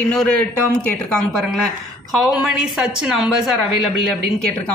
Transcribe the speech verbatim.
இன்னொரு டேர்ம் கேட்டிருக்காங்க பாருங்களேன். how many such numbers are available அப்படின்னு கேட்டிருக்காங்க.